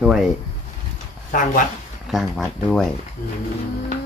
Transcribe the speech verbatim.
ช่วยสร้างวัดสร้างวัดด้วย